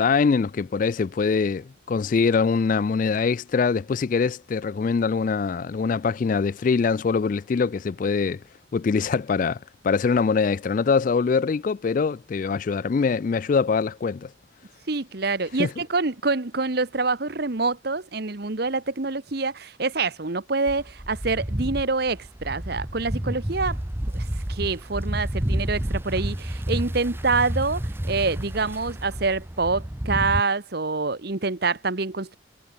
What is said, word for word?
online en los que por ahí se puede conseguir alguna moneda extra. Después, si querés, te recomiendo alguna, alguna página de freelance o algo por el estilo que se puede utilizar para, para hacer una moneda extra. No te vas a volver rico, pero te va a ayudar. A mí me, me ayuda a pagar las cuentas. Sí, claro. Y es que con, con, con los trabajos remotos en el mundo de la tecnología es eso, uno puede hacer dinero extra. O sea, con la psicología, pues, qué forma de hacer dinero extra por ahí. He intentado, eh, digamos, hacer podcasts o intentar también construir